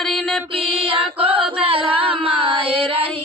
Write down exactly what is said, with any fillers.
पिया को भला माए रही।